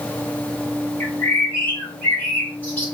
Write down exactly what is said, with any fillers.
(no speech)